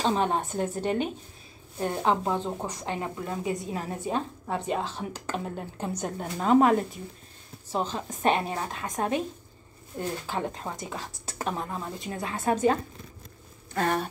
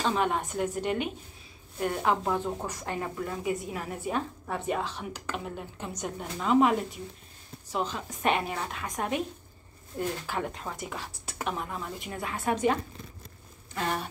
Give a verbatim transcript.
أمالا سلازدلي أبازو كف أين بلان جزينا نزيا أبزي أخنت كملن كمزلنا مالتيو سو سأني رات حسابي كالت حواتي كحت أمالا مالوتي نزا حساب زيا